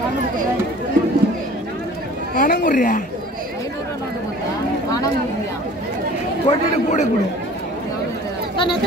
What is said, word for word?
பணம் கொடுறியா போட்டுட்டு கூட கூட